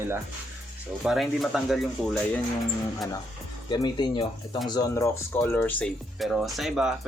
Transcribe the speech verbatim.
nila. So para hindi matanggal yung kulay, yan yung ano, gamitin nyo itong Zonrox Color Safe. Pero sa iba,